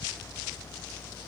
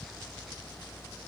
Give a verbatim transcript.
(no speech)